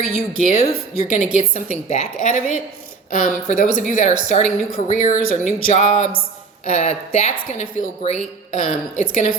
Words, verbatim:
you give, you're going to get something back out of it. Um, for those of you that are starting new careers or new jobs, uh, that's going to feel great. Um, it's going to